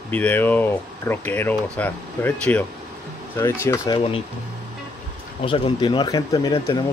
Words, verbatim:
video rockero, o sea, se ve chido, se ve chido, se ve bonito. Vamos a continuar, gente. Miren, tenemos